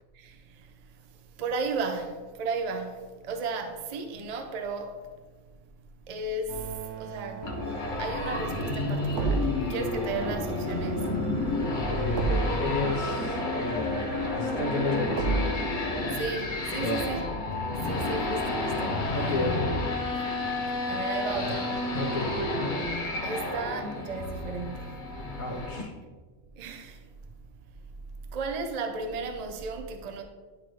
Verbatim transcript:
Por ahí va, por ahí va. O sea, sí y no, pero es, o sea, hay una respuesta en particular. ¿Quieres que te dé las opciones? Sí, sí, sí, sí. Sí, sí, listo, listo. A ver, ahí va otra. Esta ya es diferente. ¿Cuál es la primera emoción que conoces?